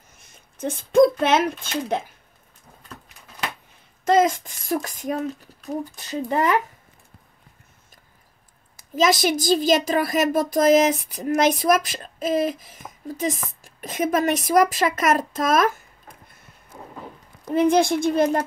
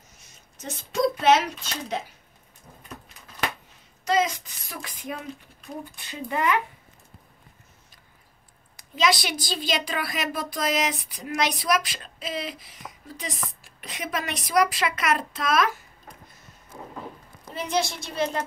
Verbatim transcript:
To jest Pupem trzy D. To jest Suction Pup trzy D. Ja się dziwię trochę, bo to jest najsłabsza, yy, bo to jest chyba najsłabsza karta. Więc ja się dziwię,